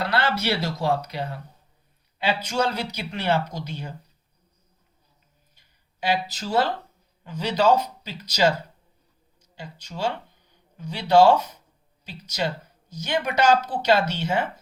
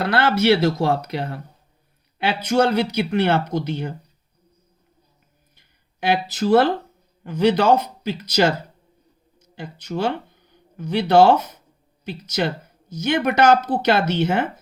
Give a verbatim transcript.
करना। अब ये देखो आप क्या है, एक्चुअल विद कितनी आपको दी है, actual with of picture, actual with of picture, ये बेटा आपको क्या दी है,